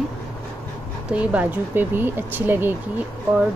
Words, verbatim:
तो ये बाजू पे भी अच्छी लगेगी और